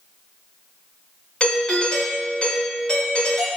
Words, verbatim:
(no speech)